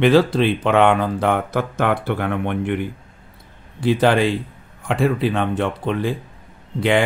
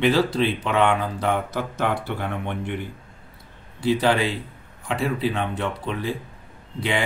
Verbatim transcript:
বেদত্রয়ী পরানন্দা তত্ত্বার্থ জ্ঞান মঞ্জুরি। গীতার এই আঠেরোটি নাম জপ করলে জ্ঞান